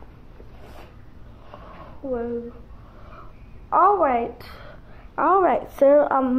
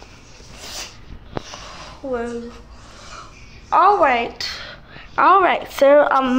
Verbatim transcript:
Well, all right, all right. So um.